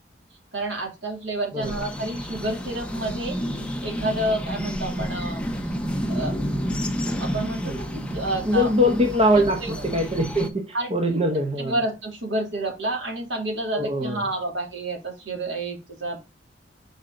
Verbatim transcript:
कारण आजकाल फ्लेवरच्या बरोबर. नावाखाली शुगर सिरपमध्ये एखादं काय म्हणतो आपण अ, अ, आपण म्हणतो ना, की आता उगाच दोन तीन नावं टाकतात ते काहीतरी ओरिजिनल आहे. हां. फ्लेवर असतो शुगर सिरपला आणि सांगितलं जातं, की हां, हो. बाबा हे आता शुगर आहे त्याचा